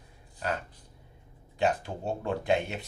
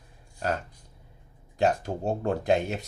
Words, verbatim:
อ่ะจะถูกอกโดนใจ เอฟ